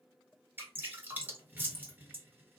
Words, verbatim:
(no speech)